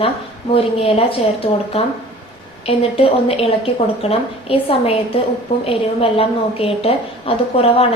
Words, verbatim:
മുരിങ്ങയില ചേർത്ത് കൊടുക്കാം. എന്നിട്ട് ഒന്ന് ഇളക്കി കൊടുക്കണം. ഈ സമയത്ത് ഉപ്പും എരിവും എല്ലാം നോക്കിയിട്ട് അത് കുറവാണ്